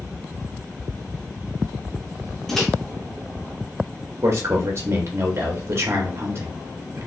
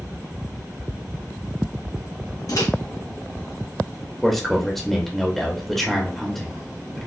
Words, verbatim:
Horse coverts make, no doubt, the charm of hunting.